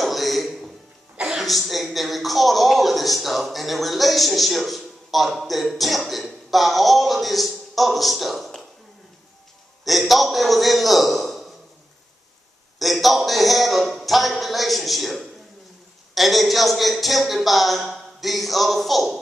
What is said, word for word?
They, they record all of this stuff, and the relationships are they're tempted by all of this other stuff. They thought they was in love. They thought they had a tight relationship, and they just get tempted by these other folk.